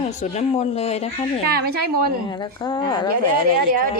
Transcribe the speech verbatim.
สุดน้ำมนต์เลยนะคะเนี่ยค่ะไม่ใช่มนต์แล้วก็เดี๋ยวเดี๋ยวเดี๋ยว